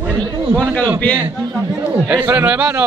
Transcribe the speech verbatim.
Pon cada pie. El freno de mano.